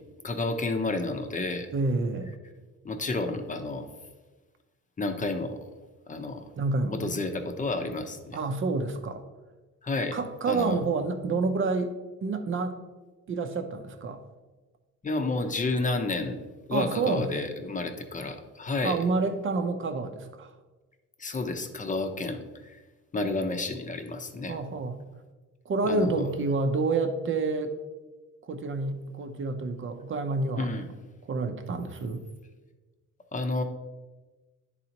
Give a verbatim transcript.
香川県生まれなので、うん。もちろんあの何回もあの何回も。訪れたことはありますね。あ、そうですか。か、はい。香川の方あのはなどのぐらいな、ないらっしゃったんですか？いやもう十何年あ、は香川そで生まれてから、はう。あ、生い、まれたのも香川ですか？そうです。香川県丸亀市になりますあ、ね。はあ。来られるあの時はどうやってこちらに、こちらというか、岡山にはうん。来られてたんです？あの